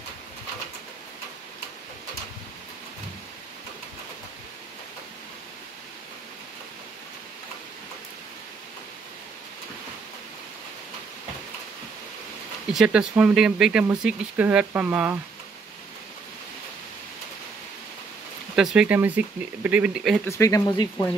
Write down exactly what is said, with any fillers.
Ich habe das vorhin mit dem Weg der Musik nicht gehört, Mama. Das Weg der Musik, das Weg der Musik vorhin.